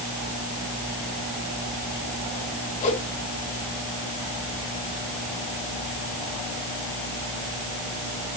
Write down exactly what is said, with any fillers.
(no speech)